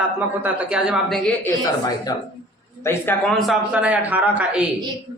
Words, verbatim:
आत्मक होता है तो क्या जवाब देंगे ए सर भाई। चल तो इसका कौन सा ऑप्शन है अठारह का ए।